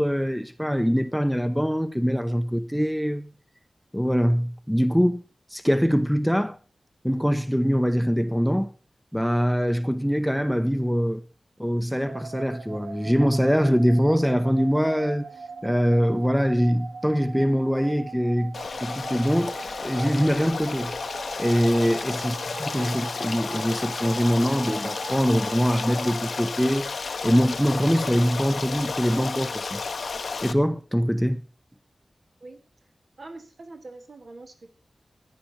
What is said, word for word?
heu, je sais pas, une épargne à la banque, met l'argent de côté, voilà. Du coup, ce qui a fait que plus tard, même quand je suis devenu, on va dire, indépendant, bah, je continuais quand même à vivre euh, au salaire par salaire, tu vois. J'ai mon salaire, je le défonce, et à la fin du mois, euh, voilà, j'ai- tant que j'ai payé mon loyer et que, que tout est bon, je, je mets rien de côté. Et, et c'est pour ça que j'essaie j'essaie de changer maintenant, de- d'apprendre vraiment à mettre de côté et m'en- m'informer sur les différents produits que les banques offrent aussi. Et toi, de ton côté? Oui. Ah, mais c'est très intéressant vraiment ce que